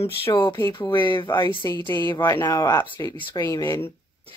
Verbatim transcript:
I'm sure people with O C D right now are absolutely screaming.